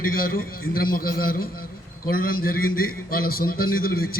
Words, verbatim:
గారు ఇంద్రమ్మక్క గారు కొనడం జరిగింది. వాళ్ళ సొంత నిధులు వెచ్చి